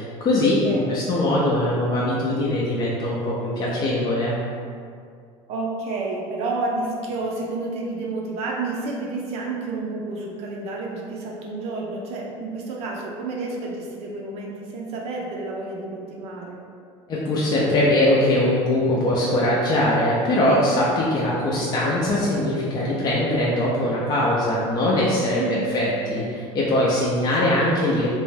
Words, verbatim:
Così, in questo modo, la nuova abitudine diventa un po' più piacevole. Okay, però a rischio secondo te di demotivarmi se vedessi anche un buco sul calendario perché salto un giorno? Cioè, in questo caso come riesco a gestire quei momenti senza perdere la voglia di continuare? È pur sempre vero che un buco può scoraggiare, però sappi che la costanza significa riprendere dopo una pausa, non essere perfetti, e poi segnare anche gli